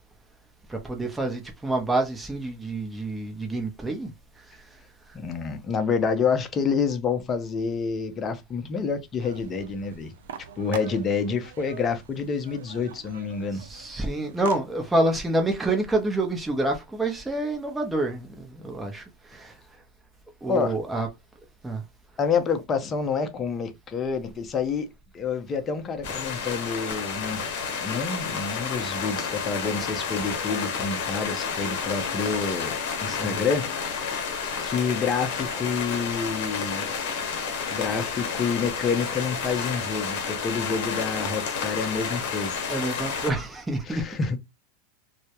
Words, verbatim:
Pra poder fazer, tipo, uma base, assim, de, de, de, de gameplay? Hum, Na verdade, eu acho que eles vão fazer gráfico muito melhor que de Red Dead, né, velho? Tipo, o Red Dead foi gráfico de dois mil e dezoito, se eu não me engano. Sim, não, eu falo assim da mecânica do jogo em si. O gráfico vai ser inovador, eu acho. Ó, O, a, ah, a minha preocupação não é com mecânica, isso aí, eu vi até um cara comentando num, num, num dos vídeos que eu tava vendo, não sei se foi do YouTube, com um cara, se foi do próprio Instagram, que gráfico e gráfico e mecânica não faz um jogo, porque todo jogo da Rockstar é a mesma coisa. é a mesma coisa.